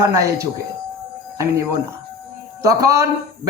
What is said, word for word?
না এই চোখে, আমি নেব না। তখন